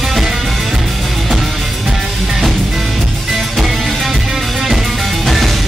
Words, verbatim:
(no speech)